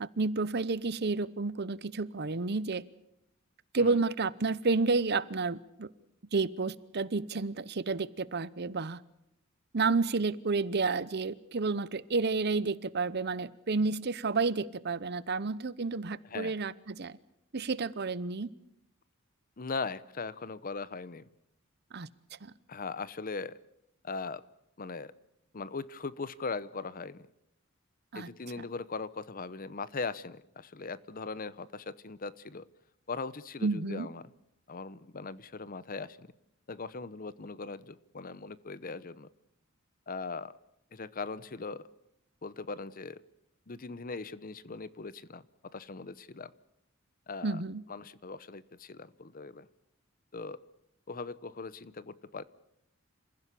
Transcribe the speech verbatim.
আপনি প্রোফাইলে কি সেইরকম কোনো কিছু করেননি যে কেবলমাত্র আপনার ফ্রেন্ডরাই আপনার প্র যেই পোস্টটা দিচ্ছেন তা সেটা দেখতে পারবে বা নাম সিলেক্ট করে দেয়া যে কেবলমাত্র এরা, এরাই দেখতে পারবে। মানে ফ্রেন্ড লিস্টে সবাই দেখতে পারবে না। তার মধ্যেও কিন্তু ভাগ করে হ্যাঁ। রাখা যায়। তো সেটা করেননি? না, একটা এখনো করা হয়নি। আচ্ছা। হ্যাঁ, আসলে আ মানে মানে ওই ওই পোস্ট করার আগে করা হয়নি। এই দুই তিন দিন আচ্ছা। করে করার কথা ভাবিনি। মাথায় আসেনি। আসলে এত ধরনের হতাশা চিন্তা ছিল। করা উচিত ছিল হুম, যদিও হুম। আমার। আমার মানে বিষয়টা মাথায় আসেনি। তাকে অসংখ্য ধন্যবাদ মনে করার জ মানে মনে করে দেওয়ার জন্য। আ এটার কারণ ছিল বলতে পারেন যে দুই তিন দিনে এইসব জিনিসগুলো নিয়ে পড়েছিলাম। হতাশার মধ্যে ছিলাম। আ হুম, হুম। মানসিকভাবে অশান্তিতে ছিলাম বলতে গেলে। তো ওভাবে কখনো চিন্তা করতে পারি